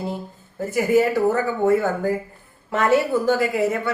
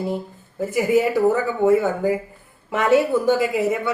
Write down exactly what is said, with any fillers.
ഇനി ഒരു ചെറിയ ടൂറൊക്കെ പോയി വന്ന് മലയും കുന്നൊക്കെ കയറിയപ്പോൾ